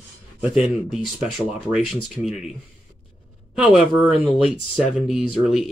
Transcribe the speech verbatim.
within the special operations community. However, in the late seventies, early